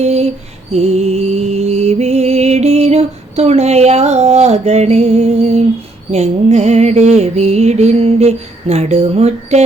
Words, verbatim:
ഈ വീടിനു തുണയാകണേ. ഞങ്ങളുടെ വീടിൻ്റെ നടുമുറ്റ